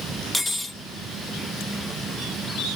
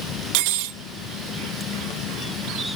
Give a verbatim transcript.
(no speech)